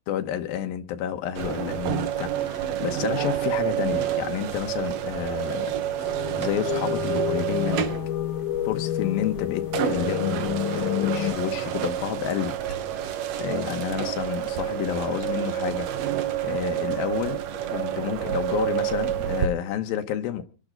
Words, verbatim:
تقعد قلقان انت بقى واهله قلقانين وبتاع. بس انا شايف في حاجه تانية، يعني انت مثلا آه زي صحابك اللي قريبين منك، فرصه ان انت بقيت تكلمهم وش لوش كده لبعض قل. آه، يعني انا مثلا صاحبي لو عاوز منه حاجه، آه، الاول كنت ممكن لو جاري مثلا، آه، هنزل اكلمه.